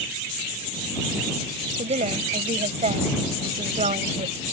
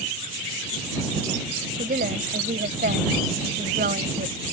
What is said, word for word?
The village, as we have said, is growing rich.